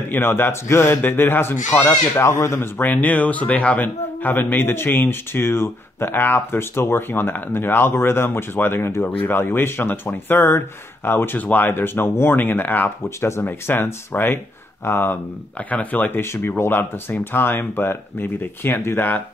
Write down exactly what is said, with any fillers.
you know, that's good. It hasn't caught up yet. The algorithm is brand new, so they haven't haven't made the change to the app. They're still working on the, on the new algorithm, which is why they're going to do a reevaluation on the twenty-third, uh, which is why there's no warning in the app, which doesn't make sense, right? Um, I kind of feel like they should be rolled out at the same time, but maybe they can't do that.